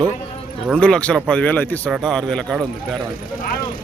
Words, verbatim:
రెండు లక్షల పదివేలు అయితే ఇస్తారట. ఆరు వేల కాడ ఉంది బేరం అయితే.